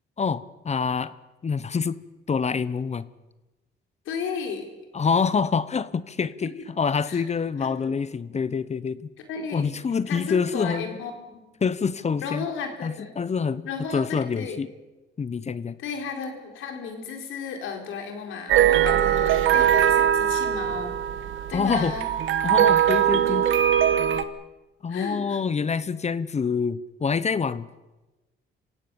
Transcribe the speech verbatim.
哦啊、难道是哆啦 A 梦吗？对哦，OK OK，哦，它是一个猫的类型，对对对对对。哇，你对，出的题真它是哆啦 A 是很，梦，真是抽象，然后它但是的，但是很，然后真是很有趣。对对嗯，你讲你讲。对，它的它的名字是呃哆啦 A 梦嘛，然后它的配对是机器猫，对哦吧？哦，对对对。哦，原来是这样子，我还在往